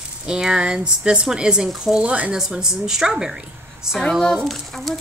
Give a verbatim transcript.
And this one is in cola, and this one's in strawberry. So I love, I love